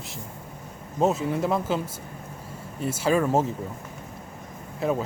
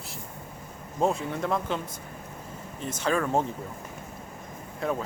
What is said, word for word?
먹을 수 있는 데만큼 이 사료를 먹이고요. 해라고